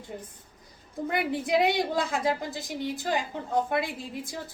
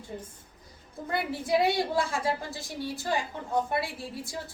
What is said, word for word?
Dress. তোমরা নিজেরাই এগুলো হাজার পঞ্চাশে নিয়েছো, এখন অফারে দিয়ে দিচ্ছি